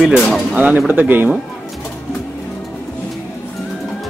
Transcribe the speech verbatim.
ഇടണം. അതാണ് ഇവിടുത്തെ ഗെയിം.